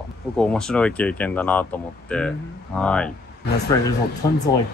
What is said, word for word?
僕面白い経験だなと思って、はい。That's right. There's tons of like